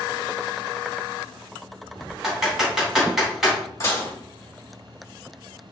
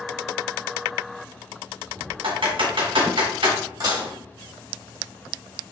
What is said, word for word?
(no speech)